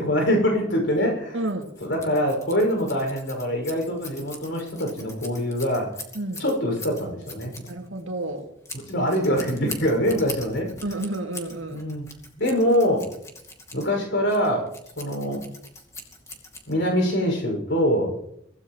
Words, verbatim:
バイオリンって言ってね、うん、そうだから超えるのも大変だから意外と地元の人たちの交流がちょっと薄かったんでしょうね、うん、なるほど。もちろん歩いてはないんですけどね、昔はね、うんうんうんうん、でも昔からその南信州と